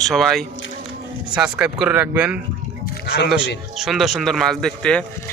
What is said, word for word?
সবাই সাবস্ক্রাইব করে রাখবেন সুন্দর সুন্দর সুন্দর মাছ দেখতে।